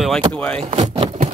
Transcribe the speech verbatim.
I like the way